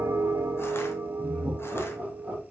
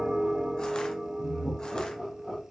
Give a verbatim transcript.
(no speech)